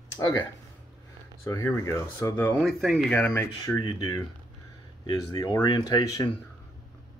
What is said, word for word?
Okay, so here we go. So the only thing you got to make sure you do is the orientation